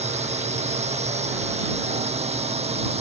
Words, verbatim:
(no speech)